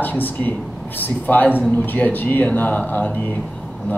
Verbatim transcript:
que se fazem no dia a dia, na, ali